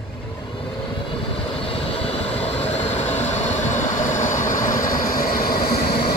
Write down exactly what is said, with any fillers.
(no speech)